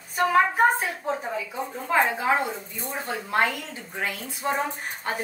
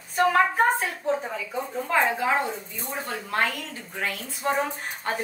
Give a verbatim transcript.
So Madga silk பொறுத்த வரைக்கும் ரொம்ப அழகான ஒரு பியூட்டிஃபுல் மைல்ட் கிரெயின்ஸ் வரும். அது